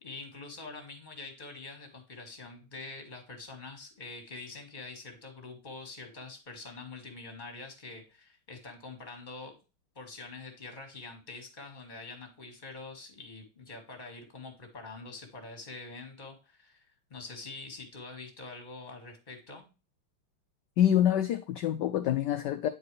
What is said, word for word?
E incluso ahora mismo ya hay teorías de conspiración de las personas eh, que dicen que hay ciertos grupos, ciertas personas multimillonarias que están comprando porciones de tierra gigantescas donde hayan acuíferos y ya para ir como preparándose para ese evento. No sé si, si tú has visto algo al respecto. Y una vez escuché un poco también acerca